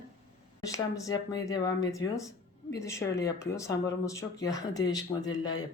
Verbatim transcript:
İşlemimizi yapmaya devam ediyoruz. Bir de şöyle yapıyoruz. Hamurumuz çok ya değişik modeller yapıyoruz.